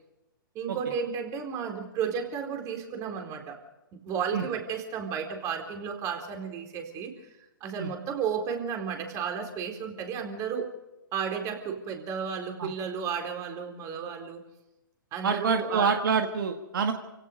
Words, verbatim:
Okay. ఇంకోటేంటంటే మాది projector గూడా తీసుకున్నామనమాట. వాల్‌కి హ్మ్. పెట్టేస్తాం బయట పార్కింగ్‌లో కార్స్ అన్ని తీసేసి. అసలు హ్మ్. మొత్తం ఓపెన్‌గా అనమాట. చాలా స్పేస్ ఉంటది. అందరూ ఆడేటట్టు పెద్దవాళ్ళు, ఆ! పిల్లలు, ఆడవాళ్ళు, మగవాళ్ళు పాట అందరూ పాడుతూ, ఆహ్ ఆటలాడుతూ ఆనం